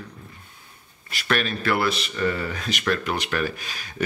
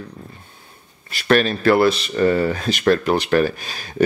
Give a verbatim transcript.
esperem pelas, uh, espero pelas, esperem,